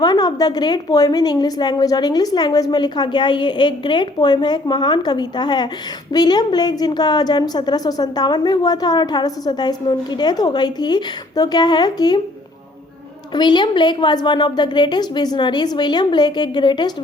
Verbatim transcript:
One of the great poem in English language, और English language में लिखा गया ये एक ग्रेट पोएम है, एक महान कविता है। विलियम ब्लेक जिनका जन्म सत्रह सौ सत्तावन में हुआ था और अठारह सौ सत्ताईस में उनकी डेथ हो गई थी। तो क्या है कि William Blake was one of the greatest visionaries, William Blake एक ग्रेटेस्ट